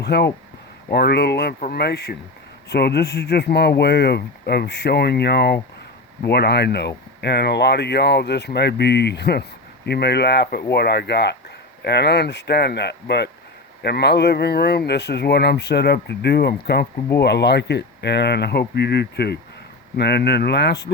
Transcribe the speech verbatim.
help or a little information. So this is just my way of, of showing y'all what I know. And a lot of y'all, this may be, you may laugh at what I got. And I understand that, but in my living room, this is what I'm set up to do. I'm comfortable, I like it, and I hope you do too. And then lastly,